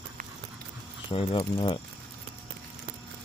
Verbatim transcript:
Straight up nut.